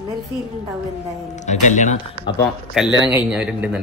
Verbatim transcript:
കല്യാണം അപ്പൊ കല്യാണം കഴിഞ്ഞവരുണ്ട്